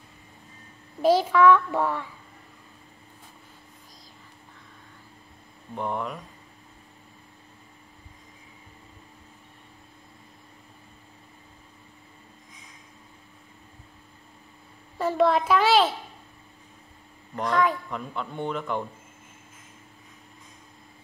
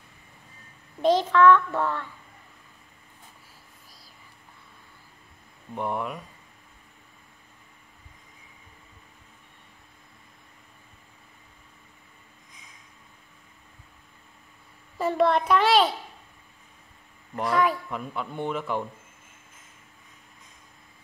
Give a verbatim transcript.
B for ball. Ball. Mình bò trắng đi. Bò, hắn ọt mu đó cậu.